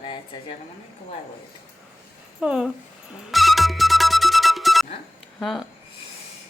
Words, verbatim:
राहायचा जन्म नाही का वाय वय. हो. हां.